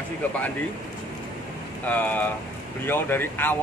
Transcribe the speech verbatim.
Terima kasih ke Pak Andi. Uh, beliau dari awal